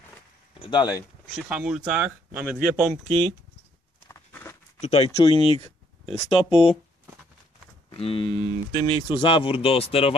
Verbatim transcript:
Dalej, przy hamulcach mamy dwie pompki. Tutaj czujnik stopu. W tym miejscu zawór do sterowania